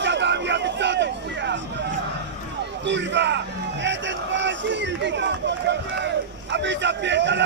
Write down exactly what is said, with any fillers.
Zabawia wycodę chuja! Kurwa! Jeden, dwa, trzy, a my zapierdalamy!